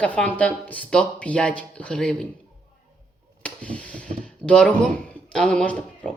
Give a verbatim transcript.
Фанта сто п'ять гривень. Дорого, але можна попробувати.